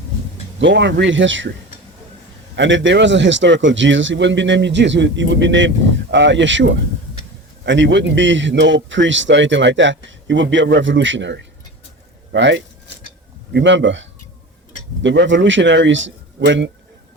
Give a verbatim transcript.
Go and read history. And if there was a historical Jesus, he wouldn't be named Jesus. He would, he would be named uh, Yeshua. And he wouldn't be no priest or anything like that. He would be a revolutionary. Right? Remember, the revolutionaries, when